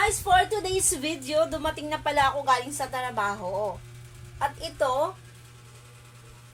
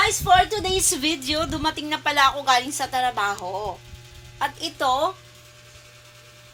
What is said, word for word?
Guys, for today's video, dumating na pala ako galing sa trabaho. At ito,